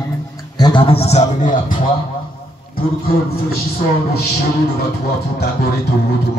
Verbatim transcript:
et de nous amener à toi pour que nous réfléchissions nos chéris devant toi pour t'adorer ton nom.